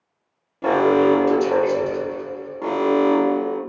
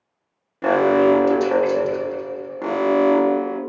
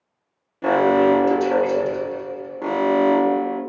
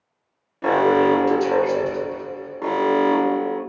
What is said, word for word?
(no speech)